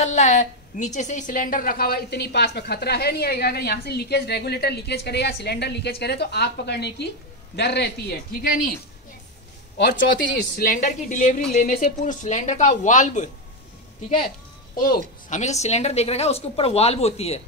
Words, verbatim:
चल रहा है, नीचे से ही सिलेंडर रखा हुआ है, इतनी पास में खतरा है नहीं आएगा। अगर यहाँ से लीकेज, रेगुलेटर लीकेज करे या सिलेंडर लीकेज करे तो आग पकड़ने की डर रहती है, ठीक है नहीं। और चौथी चीज, सिलेंडर की डिलीवरी लेने से पूर्व सिलेंडर का वाल्व, ठीक है, ओ हमेशा सिलेंडर देख रखा है उसके ऊपर वाल्व होती है,